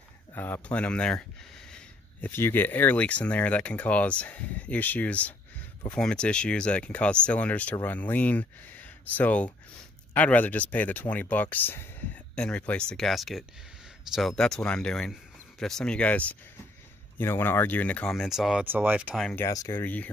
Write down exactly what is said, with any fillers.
uh, plenum there. If you get air leaks in there, that can cause issues, performance issues, that can cause cylinders to run lean. So I'd rather just pay the twenty bucks and replace the gasket. So that's what I'm doing. But if some of you guys, you know, want to argue in the comments, oh, it's a lifetime gasket, or you